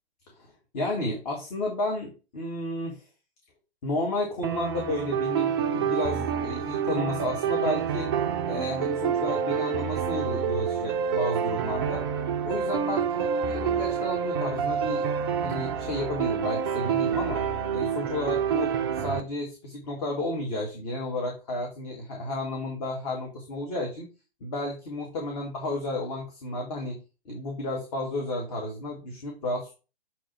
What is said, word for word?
Yani, aslında ben, ımm, normal konularda, böyle, beni biraz, eee, iyi tanıması aslında belki, eee, hani, sonuç olarak beni anlamasına yol yol açacak bazı durumlarda. O yüzden belki, hani, "Beni bu gerçekten anlıyor." tarzında bir, hani, şey yapabilirim, belki sevebilirim ama, eee, sonuç olarak bu sadece spesifik noktalarda olmayacağı için genel olarak hayatın ge he her anlamında, her noktasında olacağı için belki muhtemelen daha özel olan kısımlarda, hani, eee, bu biraz fazla özel tarzında düşünüp rahatsız